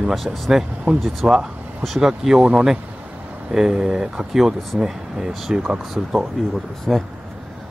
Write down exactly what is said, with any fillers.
りましたですね。本日は干し柿用のね、えー、柿をですね、えー、収穫するということですね。